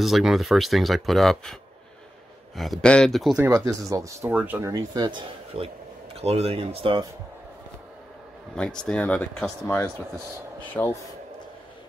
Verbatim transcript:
This is like one of the first things I put up. Uh, the bed, the cool thing about this is all the storage underneath it for like clothing and stuff. Nightstand I think customized with this shelf.